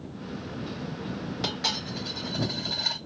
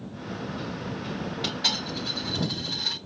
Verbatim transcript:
(no speech)